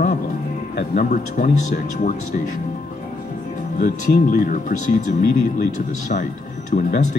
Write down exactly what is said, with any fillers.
problem at number twenty-six workstation. The team leader proceeds immediately to the site to investigate